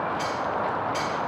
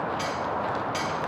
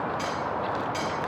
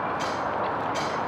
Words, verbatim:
(no speech)